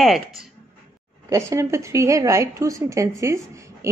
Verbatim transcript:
at. Question number three है write two sentences